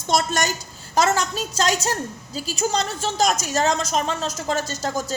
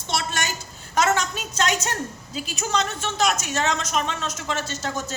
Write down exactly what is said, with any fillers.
spotlight, কারণ আপনি চাইছেন যে কিছু মানুষজন তো আছে যারা আমার সম্মান নষ্ট করার চেষ্টা করছে,